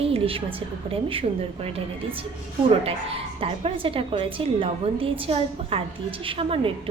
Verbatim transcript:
এই ইলিশ মাছের উপরে আমি সুন্দর করে ঢেলে দিয়েছি পুরোটাই। তারপরে যেটা করেছি, লবণ দিয়েছি অল্প আর দিয়েছি সামান্য একটু